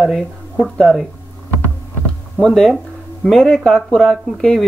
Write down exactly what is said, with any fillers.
ಹುಟ್ಟುತ್ತಾರೆ. ಮುಂದೆ ಮೇರೆ ಕಾಕ್ಪುರಾಕ್ಕೆ